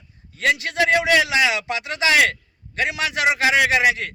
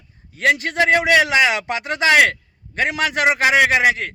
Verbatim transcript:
यांची जर एवढे पात्रता आहे गरीब माणसावर कारवाई करण्याची